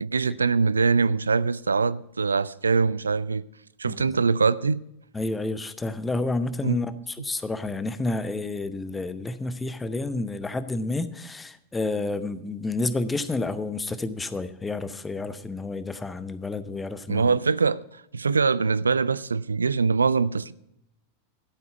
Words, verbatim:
الجيش التاني الميداني ومش عارف إيه، استعراض عسكري ومش عارف ايه. شفت انت اللقاءات دي؟ ايوه ايوه شفتها. لا هو عامة أنا مبسوط الصراحة، يعني احنا إيه، اللي احنا فيه حاليا لحد ما آه، بالنسبة لجيشنا لا هو مستتب شوية، يعرف يعرف ان هو يدافع عن البلد ويعرف ان ما هو هو الفكرة الفكرة بالنسبة لي بس في الجيش إن معظم